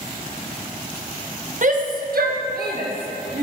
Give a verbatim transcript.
(no speech)